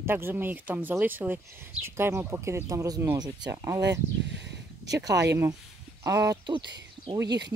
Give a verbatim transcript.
Так же ми їх там залишили, чекаємо, поки вони там розмножаться. Але чекаємо. А тут у їхній